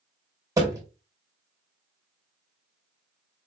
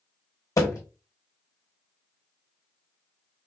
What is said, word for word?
(no speech)